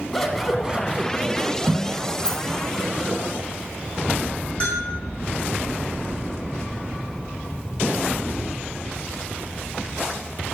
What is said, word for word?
(no speech)